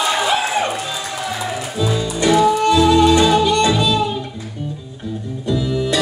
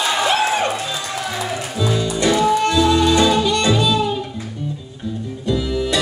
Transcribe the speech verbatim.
(no speech)